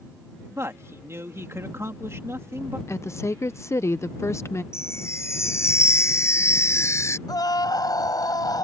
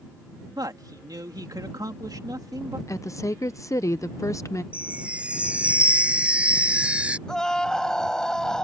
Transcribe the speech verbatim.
But he knew he could accomplish nothing but... At the sacred city, the first man...